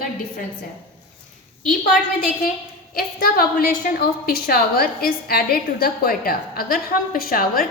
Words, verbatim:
का डिफरेंस है। ई पार्ट में देखें, if the population of Peshawar is added to the Quetta, अगर हम पेशावर